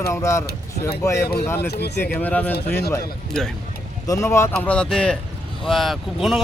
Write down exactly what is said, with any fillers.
আমরা সোহেব ভাই এবং তার নেতৃত্বে ক্যামেরাম্যান সোহিন ভাই ধন্যবাদ। আমরা যাতে খুব ঘন